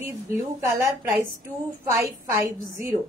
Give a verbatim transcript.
Blue color, price two five five zero.